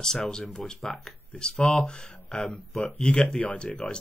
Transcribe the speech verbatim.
a sales invoice back this far, um, but you get the idea, guys.